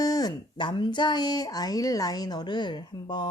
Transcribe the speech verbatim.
남자의 아이라이너를 한번